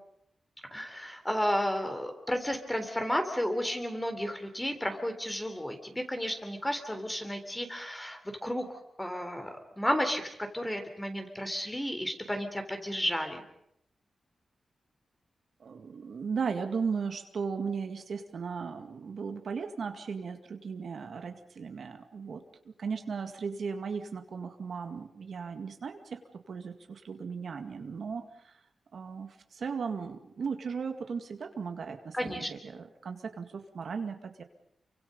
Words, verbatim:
А, процесс трансформации очень у многих людей проходит тяжело. И тебе, конечно, мне кажется, лучше найти вот круг, а, мамочек, с которые этот момент прошли, и чтобы они тя поддержали. М, да, я думаю, что мне, естественно, было бы полезно общение с другими родителями. Вот. Конечно, среди моих знакомых мам я не знаю тех, кто пользуется услугами няни, но, а, в целом, ну, чужой опыт, он всегда помогает на самом Конечно. деле. В конце концов, моральная поддержка.